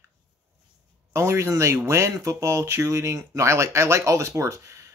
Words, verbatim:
Only reason they win, football, cheerleading. No, I like I like all the sports.